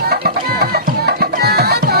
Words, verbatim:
(no speech)